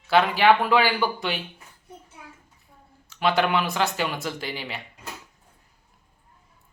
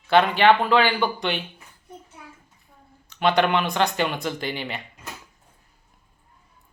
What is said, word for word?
कारण की आपण डोळ्याने बघतोय म्हातारा माणूस रस्त्यावरनं चलतंय नेम्या.